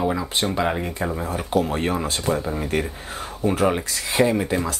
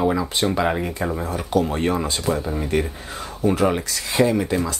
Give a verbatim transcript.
buena opción para alguien que a lo mejor como yo no se puede permitir un Rolex G M T más